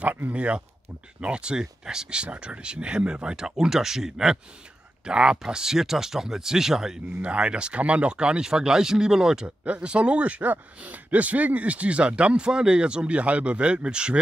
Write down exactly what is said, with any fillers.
Wattenmeer und Nordsee, das ist natürlich ein himmelweiter Unterschied, ne? Da passiert das doch mit Sicherheit. Nein, das kann man doch gar nicht vergleichen, liebe Leute. Das ist doch logisch, ja. Deswegen ist dieser Dampfer, der jetzt um die halbe Welt mit schwer